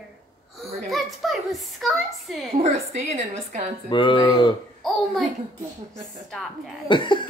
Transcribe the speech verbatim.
We're gonna, That's by Wisconsin. We're staying in Wisconsin tonight. Oh my God. Stop that.